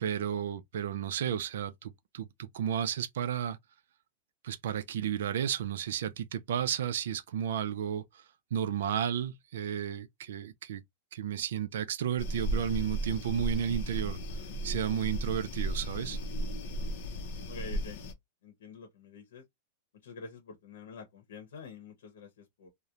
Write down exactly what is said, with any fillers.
pero, pero no sé, o sea, ¿tú, tú, tú cómo haces para, pues para equilibrar eso? No sé si a ti te pasa, si es como algo normal, eh, que, que, que me sienta extrovertido, pero al mismo tiempo muy en el interior sea muy introvertido, ¿sabes? Ok, ok. Entiendo lo que me dices. Muchas gracias por tenerme la confianza y muchas gracias por